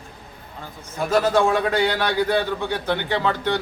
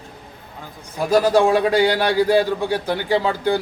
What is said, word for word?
ಸದನದ ಒಳಗಡೆ ಏನಾಗಿದೆ ಅದ್ರ ಬಗ್ಗೆ ತನಿಖೆ ಮಾಡ್ತೀವಿ.